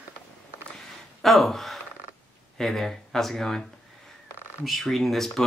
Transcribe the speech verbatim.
Oh, hey there, how's it going? I'm just reading this book.